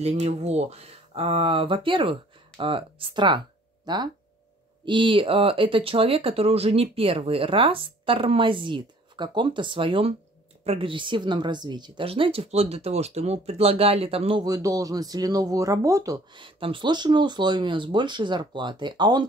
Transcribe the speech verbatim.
для него, а, во-первых, а, страх, да, и а, это человек, который уже не первый раз тормозит в каком-то своем прогрессивном развитии. Даже, знаете, вплоть до того, что ему предлагали там новую должность или новую работу, там с лучшими условиями, с большей зарплатой, а он